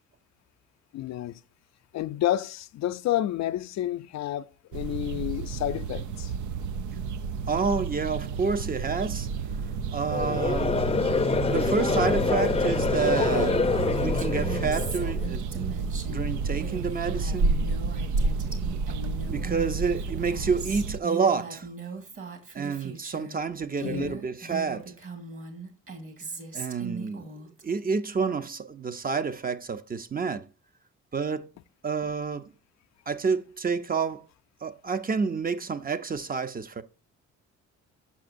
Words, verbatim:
Nice. And does does the medicine have any side effects? Oh yeah, of course it has. Um, the first side effect is that we can get fat during uh, during taking the medicine because it, it makes you eat a lot, and sometimes you get a little bit fat, and it, it's one of s- the side effects of this med. But uh, I took take off. Uh, I can make some exercises for